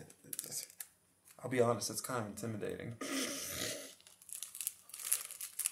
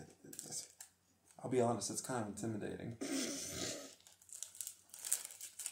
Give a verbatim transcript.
I'll be honest, it's kind of intimidating.